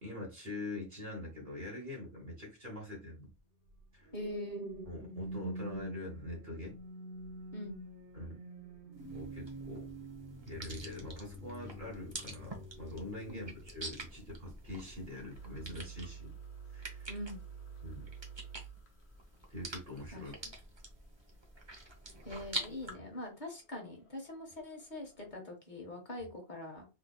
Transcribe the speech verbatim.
今中いちなんだけど、やるゲームがめちゃくちゃませてんの。えー、もう元大人がやるようなネットゲーム、うん、を結構やるみたいで、まあ、パソコンあるから、まずオンラインゲームと中いちで ピーシー でやるって珍しいし、うんうん、っていうちょっと面白い。えー、いいね。まあ確かに私も先生してた時、若い子から